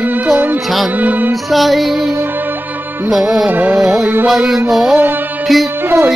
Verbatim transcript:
天光塵世來為我脫開